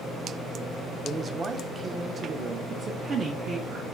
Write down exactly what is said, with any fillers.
When his wife came into the room, it's a penny paper.